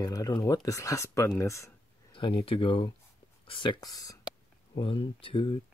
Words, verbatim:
And I don't know what this last button is. I need to go six. One, two,